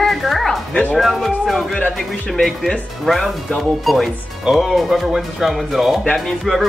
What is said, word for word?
You're a girl. This oh. round looks so good. I think we should make this round double points. Oh, whoever wins this round wins it all? That means whoever